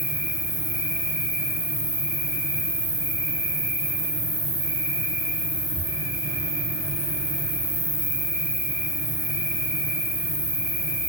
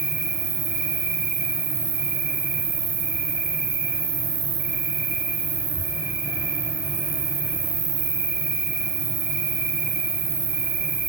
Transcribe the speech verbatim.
(no speech)